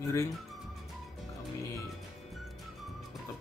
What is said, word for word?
miring kami tetap